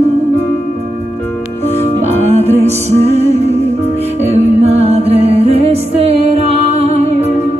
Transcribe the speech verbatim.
Madre sei e madre resterai.